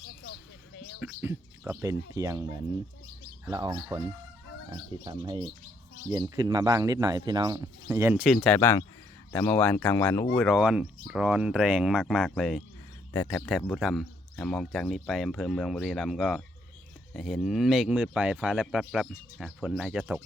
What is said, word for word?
ก็เป็นเพียงเหมือนละอองฝนที่ทำให้เย็นขึ้นมาบ้างนิดหน่อยพี่น้องเย็นชื่นใจบ้างแต่เมื่อวานกลางวันอุ้ยร้อนร้อนแรงมากๆเลยแต่แถบแถบบุรีรัมย์มองจากนี้ไปอำเภอเมืองบุรีรัมย์ก็เห็นเมฆมืดไปฟ้าแลบปรับๆฝนอาจจะตก